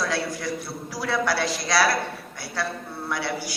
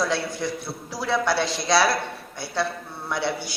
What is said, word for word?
la infraestructura para llegar a esta maravillosa